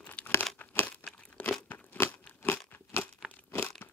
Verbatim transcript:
(no speech)